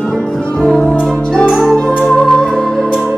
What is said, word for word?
(no speech)